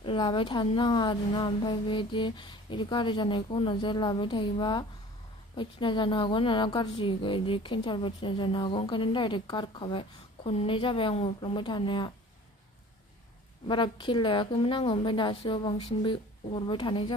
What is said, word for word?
लाबाय थानो नाङा आरोना ओमफ्राय बेदि बिदि गाराय जानायखौ उनाव लाबाय थायोबा बायदिसिना जानो हागौ होननानै गाज्रि बिदि केन्सार बायदिसिना जानो हागौ ओंखायनो डाइरेक्ट गारखाबाय खननै जाबाय आं अरफ्लांबाय थानाया बारा खेल लायाखैमोन आङो ओमफ्राय दासो बांसिन बे अरबाय थानाय जाबाय